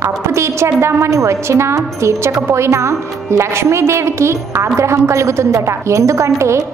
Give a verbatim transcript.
అప్పు తీర్చేద్దామని వచ్చినా తీర్చకపోయినా లక్ష్మీదేవికి ఆగ్రహం కలుగుతుందట. ఎందుకంటే